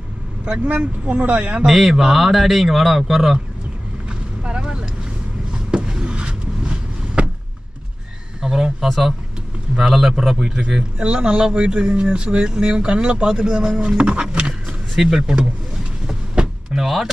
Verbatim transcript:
pregnant பொண்ணுடா ஏன்டா டேய் வாடா டேய் இங்க வாடா உட்கார்றா பரவாயில்லை அப்புறம் பாசா வேலைல எப்படிடா போயிட்டு இருக்கு எல்லாம் நல்லா போயிட்டு இருக்குங்க சுபேல் நீ கண்ணில் பார்த்துட்டு தானாங்க வந்தீங்க சீட் பெல்ட் போட்டுக்கோ அந்த வாட்டர்